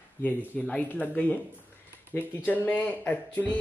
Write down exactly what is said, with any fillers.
ये देखिए लाइट लग गई है। ये किचन में एक्चुअली